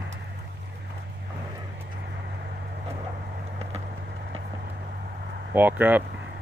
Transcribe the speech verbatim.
Walk up.